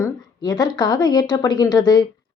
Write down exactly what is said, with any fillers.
எதற்காக ஏற்றப்படுகின்றது?